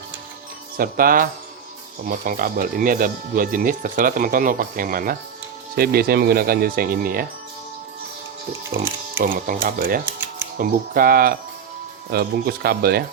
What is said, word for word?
serta pemotong kabel. Ini ada dua jenis, terserah teman-teman mau pakai yang mana. Saya biasanya menggunakan jenis yang ini ya, pemotong kabel ya, pembuka e, bungkus kabel ya.